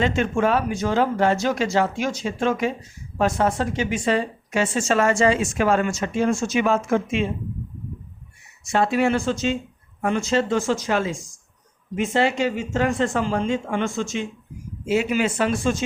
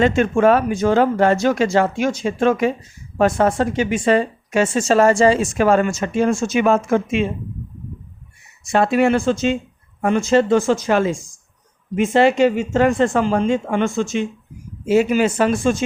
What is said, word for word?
त्रिपुरा मिजोरम राज्यों के जातीय क्षेत्रों के प्रशासन के विषय कैसे चलाया जाए, इसके बारे में छठी अनुसूची बात करती है। सातवीं अनुसूची अनुच्छेद दो सौ छियालीस विषय के वितरण से संबंधित अनुसूची एक में संघ सूची